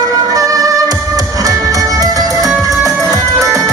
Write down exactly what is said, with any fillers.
(no speech)